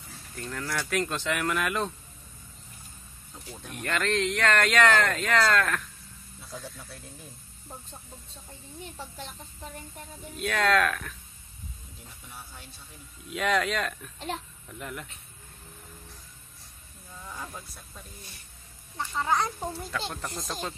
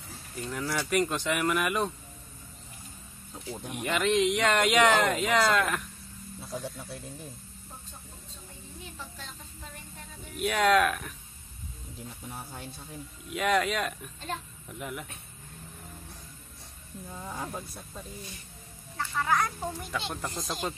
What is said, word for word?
Tingnan natin kung saan manalo. Yari, ya, ya, ya. Nakagat na kay Dindin. Bagsak, bagsak kay Dindin. Pagkalakas pa rin talaga. Ya. Hindi na ako nakakain sa akin. Ya, ya. Ala. Ala, ala. Nga, bagsak pa rin. Nakaraan, pumitik. Takot, takot, takot.